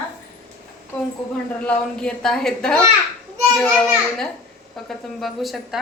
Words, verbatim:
कुंकू भांडार लावून घेत आहेत देवावरून. बघा तुम्ही बघू शकता.